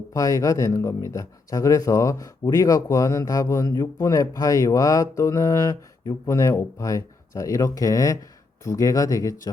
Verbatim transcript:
파이가 되는 겁니다. 자, 그래서 우리가 구하는 답은 육분의 파이와 또는 육분의 오 파이. 자, 이렇게 두 개가 되겠죠.